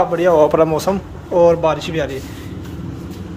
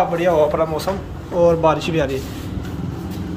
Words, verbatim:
बढ़िया हुआ पूरा मौसम और बारिश भी आ रही है।